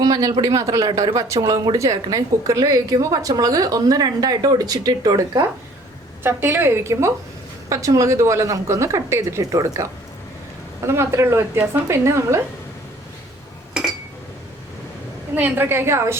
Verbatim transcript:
മഞ്ഞൾപ്പൊടി മാത്രമല്ല കേട്ടോ, ഒരു പച്ചമുളകും കൂടി ചേർക്കണേ. കുക്കറിൽ വേവിക്കുമ്പോൾ പച്ചമുളക് ഒന്ന് രണ്ടായിട്ട് ഒടിച്ചിട്ട് ഇട്ട് കൊടുക്കുക. ചട്ടിയിൽ വേവിക്കുമ്പോൾ പച്ചമുളക് ഇതുപോലെ നമുക്കൊന്ന് കട്ട് ചെയ്തിട്ട് ഇട്ട് കൊടുക്കാം. അത് മാത്രമേ ഉള്ളൂ വ്യത്യാസം. പിന്നെ നമ്മൾ നേന്ത്രക്കായ്ക്ക് ആവശ്യം